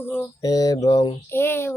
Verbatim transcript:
এবং